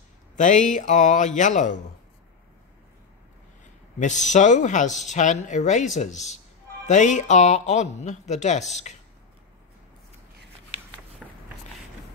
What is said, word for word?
They are yellow. Miss So has ten erasers. They are on the desk.